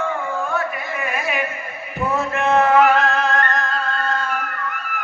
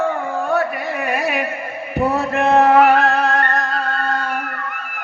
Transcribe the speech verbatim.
পোরা